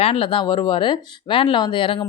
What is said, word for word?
வேனில் தான் வருவார். வேனில் வந்து இறங்கும்